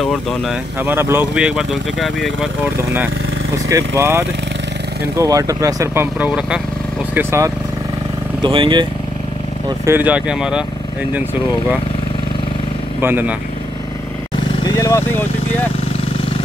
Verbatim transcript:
और धोना है। हमारा ब्लॉक भी एक बार धुल चुका है, अभी एक बार और धोना है। उसके बाद इनको वाटर प्रेशर पंप पर रखा, उसके साथ धोएंगे और फिर जाके हमारा इंजन शुरू होगा बंदना। डीजल वॉशिंग हो चुकी है।